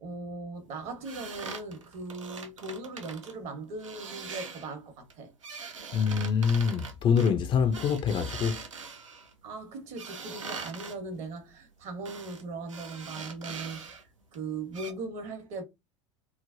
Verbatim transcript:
어, 나 같은 경우는 그 돈으로 연주를 만드는 게 더 나을 것 같아. 음, 돈으로 이제 사람 포섭해가지고. 아, 그치, 그치. 그리고 아니면은 내가 당원으로 들어간다던가 아니면은 그 모금을 할 때